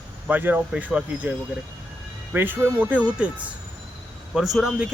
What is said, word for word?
बाजीराव पेशवा की जय वगैरे. पेशवे मोठे होतेच, परशुराम देखील